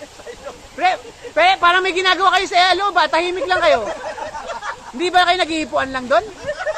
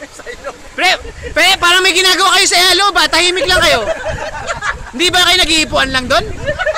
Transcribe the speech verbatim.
Pre, pre, parang may ginagawa kayo sa Hello ba? Tahimik lang kayo. Hindi ba kayo nag-iipuan lang doon?